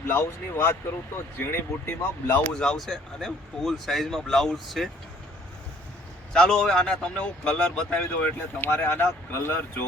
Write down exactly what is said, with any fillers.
બ્લાઉઝની વાત કરું તો ઝીણી બુટ્ટીમાં બ્લાઉઝ આવશે અને ફૂલ સાઈઝમાં બ્લાઉઝ છે. ચાલો હવે આના તમને હું કલર બતાવી દઉં એટલે તમારે આના કલર જો